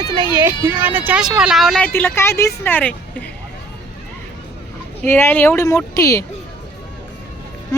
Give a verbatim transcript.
नाहीये आणि चष्मा लावलाय तिला काय दिसणार आहे. ही राहिली एवढी मोठी आहे.